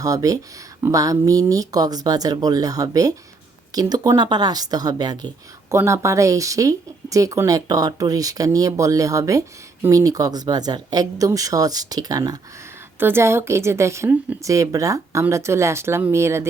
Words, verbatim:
হবে বা মিনি কক্সবাজার বললে হবে, কিন্তু কোনাপাড়া আসতে হবে আগে। কোনাপাড়া এসেই যে কোনো একটা অটো রিক্সা নিয়ে বললে হবে মিনি কক্সবাজার, একদম সহজ ঠিকানা। তো যাই হোক, এই যে দেখেন জেব্রা, আমরা চলে আসলাম মেয়েরা